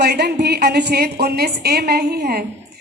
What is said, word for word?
वर्णन भी अनुच्छेद उन्नीस ए में ही है।